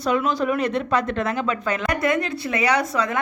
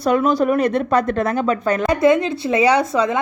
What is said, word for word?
சொல்லணும் சொல்லணும்னு எதிர்பார்த்துட்டு தாங்க. பட் ஃபைனலாக தெரிஞ்சிடுச்சு இல்லையா? ஸோ அதெல்லாம்